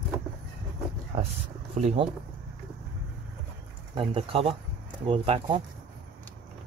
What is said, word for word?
That's fully home. Then the cover goes back on.